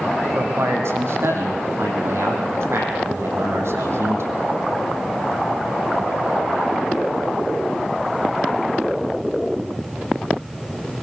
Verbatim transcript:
required some study to find a route or track we could run ourselves into.